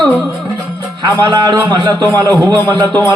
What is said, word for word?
हा मला आडवं म्हणला, तो मला हुवं म्हणला, तो